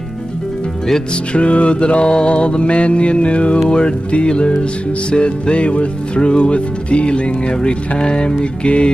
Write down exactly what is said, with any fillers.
It's true that all the men you knew were dealers who said they were through with dealing every time you gave